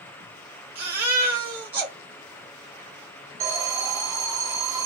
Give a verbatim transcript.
(no speech)